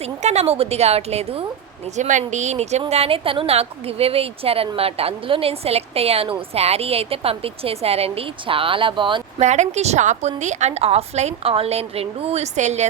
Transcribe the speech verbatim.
ఇంకా నమ్మబుద్ధి కావట్లేదు. నిజమండి, నిజంగానే తను నాకు గివ్ అవే ఇచ్చారనమాట. అందులో నేను సెలెక్ట్ అయ్యాను. శారీ అయితే పంపించేశారండి, చాలా బాగుంది. మేడంకి షాప్ ఉంది అండ్ ఆఫ్లైన్ ఆన్లైన్ రెండు సేల్ చేస్తారు.